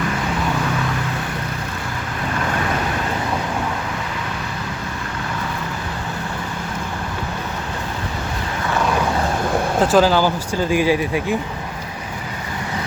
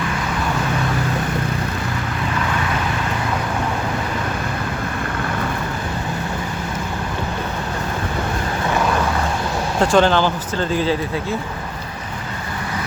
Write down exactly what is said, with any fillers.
তো চলেন আমার হোস্টেলের দিকে যাইতে থাকি।